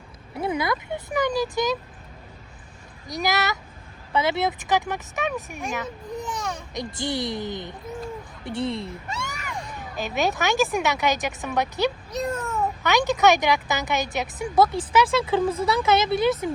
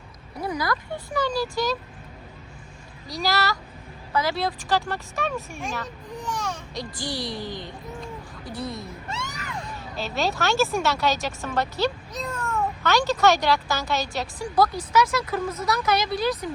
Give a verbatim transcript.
Annem ne yapıyorsun anneciğim? Lina, bana bir öpücük atmak ister misin Lina? Eci. Eci. Evet, hangisinden kayacaksın bakayım? Hangi kaydıraktan kayacaksın? Bak, istersen kırmızıdan kayabilirsin.